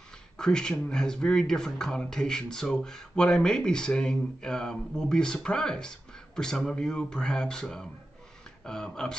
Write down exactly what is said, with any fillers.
Christian has very different connotations. So what I may be saying um, will be a surprise for some of you, perhaps um, um, upset.